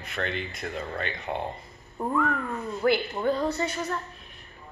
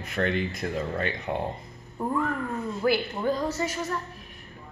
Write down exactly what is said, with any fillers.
Freddy to the right hall. Ooh, wait, what was Jose shows that?